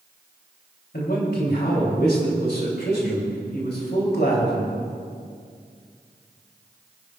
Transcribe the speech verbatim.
And when King Howell whispered for Sir Tristram, he was full glad of him.